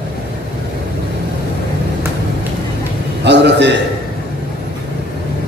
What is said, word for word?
हजरत